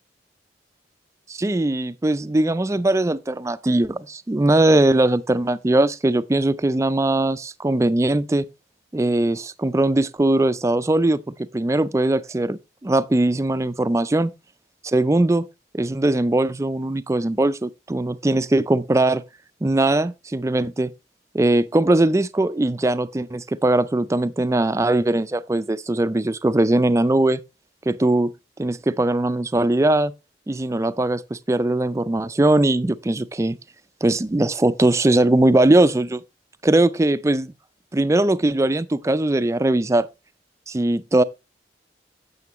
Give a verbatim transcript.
Sí, pues digamos hay varias alternativas. Una de las alternativas que yo pienso que es la más conveniente es comprar un disco duro de estado sólido porque primero puedes acceder rapidísimo a la información. Segundo, es un desembolso, un único desembolso. Tú no tienes que comprar nada, simplemente eh, compras el disco y ya no tienes que pagar absolutamente nada, a diferencia pues de estos servicios que ofrecen en la nube, que tú tienes que pagar una mensualidad y si no la pagas pues pierdes la información y yo pienso que pues las fotos es algo muy valioso. Yo creo que pues primero lo que yo haría en tu caso sería revisar si todas